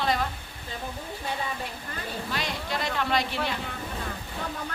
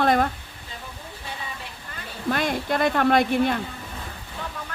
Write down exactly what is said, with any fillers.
อะไรวะไม่จะได้ทำอะไรกินยัง